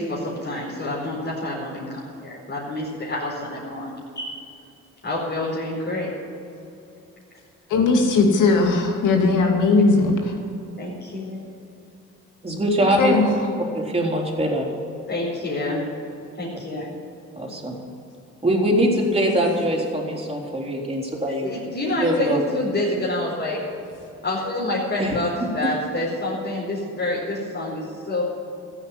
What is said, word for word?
for some time, so I don't, that's why I don't been coming here. I've missed the house anymore. I hope you're all doing great. I missed you too. You're doing amazing. Thank you. It's good to have you. Hope you feel much better. Thank you. Thank you. Awesome. We we need to play that Joy Is Coming song for you again so that you. Do you know I played it two days ago and I was like, I was telling my friend about that. There's something. This very this song is so